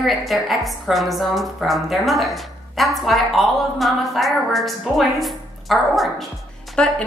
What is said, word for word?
inherit their X chromosome from their mother. That's why all of Mama Fireworks boys are orange. But in